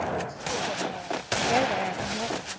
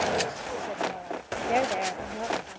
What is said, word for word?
They're there.